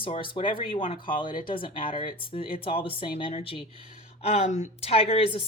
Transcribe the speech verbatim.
source, whatever you want to call it. It doesn't matter. It's the, it's all the same energy. Um, Tiger is a